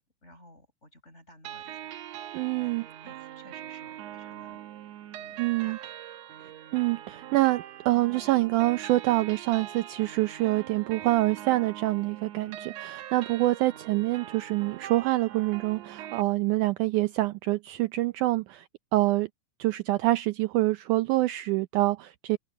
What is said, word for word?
然后我就跟他大闹了一下。嗯。那那次确实是非常的不太嗯。好。嗯，那，呃，就像你刚刚说到的，上一次其实是有一点不欢而散的这样的一个感觉。那不过在前面就是你说话的过程中，呃，你们两个也想着去真正呃，就是脚踏实地或者说落实到这